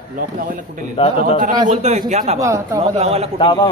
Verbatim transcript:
lock लावायला कुठे बोलतोय, लॉक लावायला कुठे